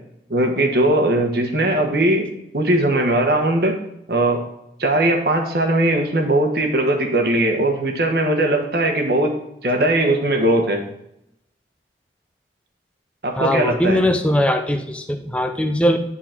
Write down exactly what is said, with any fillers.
कि जो अ, जिसने अभी कुछ ही समय में अराउंड अ, चार या पाँच साल में ही उसने बहुत ही प्रगति कर ली है और फ्यूचर में मुझे लगता है कि बहुत ज़्यादा ही उसमें ग्रोथ है। आपको हाँ क्या वो भी लगता है? मैंने सुना है, आर्टिफिशियल आर्टिफिशियल